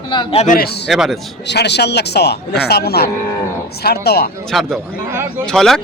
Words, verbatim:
average average সাড়ে সাত লাখ চাওয়া, ছাড় দেওয়া ছাড় দেওয়া ছয় লাখ